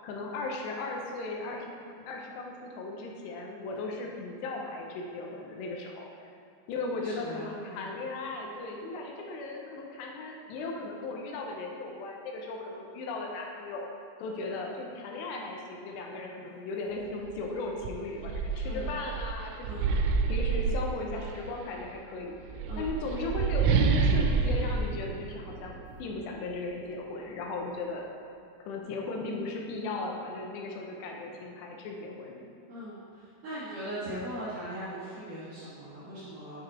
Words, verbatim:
可能二十二岁，二十二十刚出头之前，我都是比较排斥结婚的那个时候。因为我觉得可是，能谈恋爱对，就感觉这个人可能谈谈也有可能跟我遇到的人有关。那个时候可能遇到的男朋友都觉得就谈恋爱还行，就两个人可能有点类似这种酒肉情侣吧，就是吃吃饭啊，这种平时消磨一下时光感觉还可以。但是总是会有那么一个瞬间让你觉得就是好像并不想跟这个人结婚，然后我就觉得可能结婚并不是必要的吧，就是那个时候就感觉挺排斥结婚的。嗯，那你觉得结婚和谈恋爱的区别是什么呢？为什么